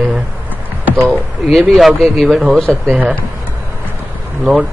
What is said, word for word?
हैं, तो ये भी आपके एक इवेंट हो सकते हैं। नोट